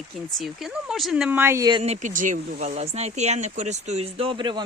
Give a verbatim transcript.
кінцівки. Ну, може, немає, не підживлювала. Знаєте, я не користуюсь добривом.